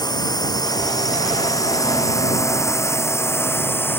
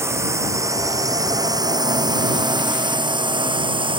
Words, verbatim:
(no speech)